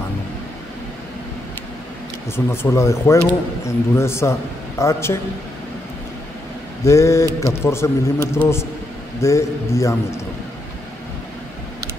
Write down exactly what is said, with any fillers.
Es una suela de juego en dureza H de catorce milímetros de diámetro.